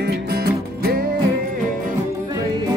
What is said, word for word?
(no speech)